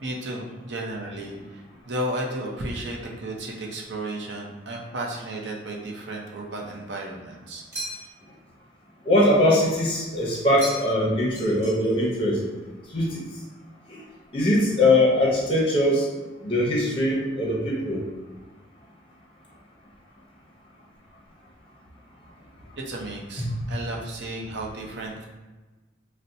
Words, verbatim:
Me too, generally. Though I do appreciate a good city exploration, I'm fascinated by different urban environments. What about cities uh, sparks um, interest or your interest? Cities. Is it uh, architectures, the history, or the people? It's a mix. I love seeing how different